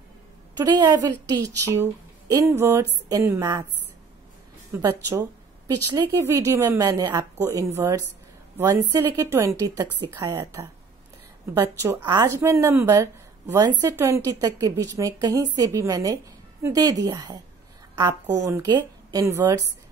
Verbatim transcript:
Today I will teach you inverts in maths. बच्चों, पिछले के वीडियो में मैंने आपको इनवर्ट्स वन से लेकर ट्वेंटी तक सिखाया था। बच्चों, आज मैं नंबर वन से ट्वेंटी तक के बीच में कहीं से भी मैंने दे दिया है, आपको उनके इनवर्ट्स